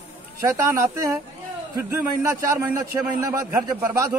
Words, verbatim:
शैतान आते हैं, फिर दो महीना चार महीना छह महीना बाद घर जब बर्बाद हो